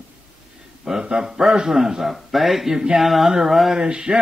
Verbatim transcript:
But if the first one is a fake, you can't underwrite a ship.